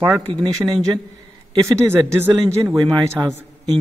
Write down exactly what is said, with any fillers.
spark ignition engine. If it is a diesel engine, we might have